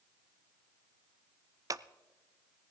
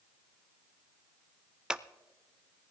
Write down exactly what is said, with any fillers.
(no speech)